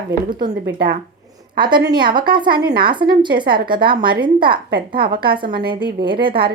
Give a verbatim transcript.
వెలుగుతుంది బిడ్డ. అతను నీ అవకాశాన్ని నాశనం చేశారు కదా, మరింత పెద్ద అవకాశం అనేది వేరే దారి